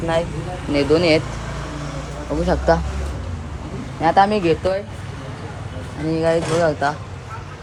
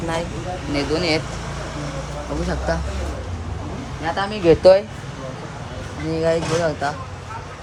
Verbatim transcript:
नाही नाही दोन्ही आहेत बघू शकता. आता आम्ही घेतोय आणि गाईज बघू शकता